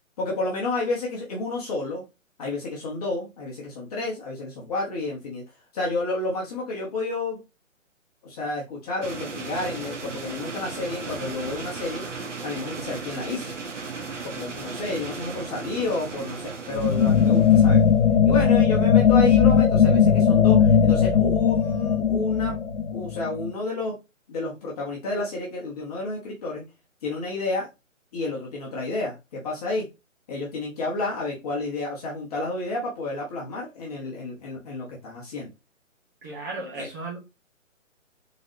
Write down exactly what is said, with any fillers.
Porque por lo menos hay veces que es uno solo, hay veces que son dos, hay veces que son tres, hay veces que son cuatro y en fin. O sea, yo lo, lo máximo que yo he podido, o sea, escuchar o investigar, cuando me gusta una serie, cuando yo veo una serie, a mí me gusta saber quién la hizo. Porque, no sé, yo no sé por salir o por no sé, pero a mí me gusta saber. Y bueno, yo me meto ahí, broma, entonces hay veces que son dos. Entonces, un, una, o sea, uno de los, de los protagonistas de la serie, que uno de los escritores, tiene una idea y el otro tiene otra idea. ¿Qué pasa ahí? Ellos tienen que hablar a ver cuál idea, o sea, juntar las dos ideas para poderla plasmar en, el, en, en, en lo que están haciendo. Claro, eso es algo.